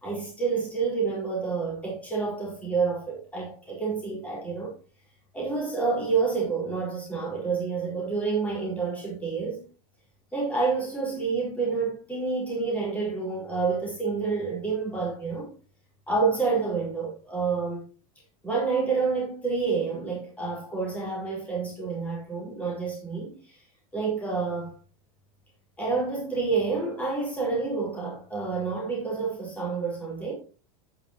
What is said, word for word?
I still still remember the texture of the fear of it. I, I can see that, you know. It was uh, years ago, not just now. It was years ago during my internship days. Like I used to sleep in a teeny, teeny rented room uh, with a single dim bulb, you know, outside the window. Um, one night around like three a m, like uh, of course I have my friends too in that room, not just me. Like uh, around this three a m, I suddenly woke up, uh, not because of a sound or something.